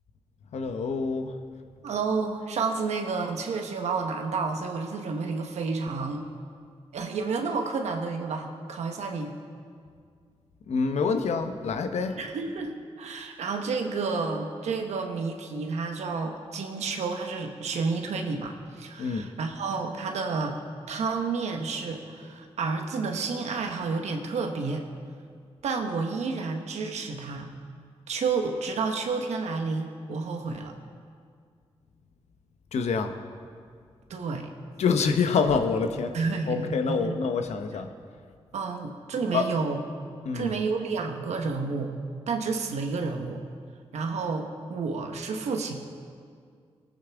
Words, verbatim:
Hello，Hello，上次那个确实是有把我难倒，所以我这次准备了一个非常，呃，也没有那么困难的一个吧，考一下你。嗯，没问题啊，来呗。然后这个这个谜题它叫金秋，它是悬疑推理嘛。嗯，然后它的汤面是儿子的新爱好有点特别，但我依然支持他。秋，直到秋天来临，我后悔了。就这样，对就这样啊！我的天。对，OK，那我那我想一想。嗯，这里面啊，有这里面嗯，有两个人物，但只死了一个人物。然后我是父亲，